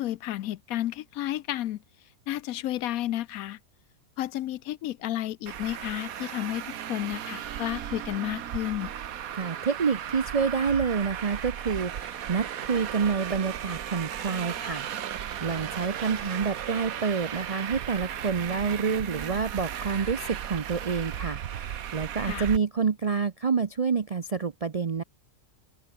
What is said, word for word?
ยผ่านเหตุการณ์คล้ายๆกันน่าจะช่วยได้นะคะพอจะมีเทคนิคอะไรอีกไหมคะที่ทำให้ทุกคนนะคะกล้าคุยกันมากขึ้นค่ะเทคนิคที่ช่วยได้เลยนะคะก็คือนัดคุยกันในบรรยากาศผ่อนคลายค่ะลองใช้คำถามแบบปลายเปิดนะคะให้แต่ละคนเล่าเรื่องหรือว่าบอกความรู้สึกของตัวเองค่ะแล้วก็อาจจะมีค่ะคนกลางเข้ามาช่วยในการสรุปประเด็นนะ